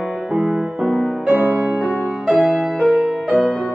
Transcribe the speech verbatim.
(no speech)